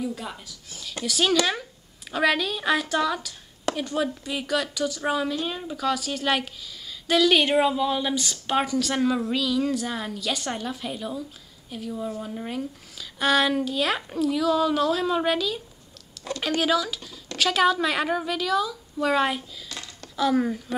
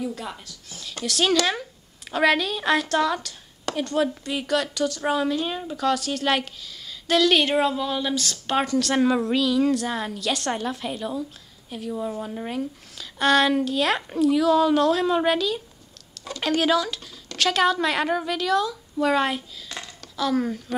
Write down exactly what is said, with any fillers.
you guys. You've seen him already. I thought it would be good to throw him in here because he's like the leader of all them Spartans and Marines, and yes, I love Halo, if you were wondering. And yeah, you all know him already. If you don't, check out my other video where I um